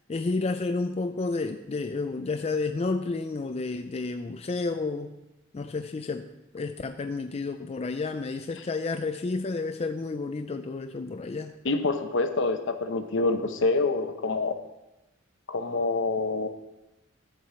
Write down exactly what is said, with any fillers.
es ir a hacer un poco de, de, ya sea de snorkeling o de, de buceo. No sé si se está permitido por allá. Me dices que hay arrecife, debe ser muy bonito todo eso por allá. Y por supuesto está permitido el buceo como, como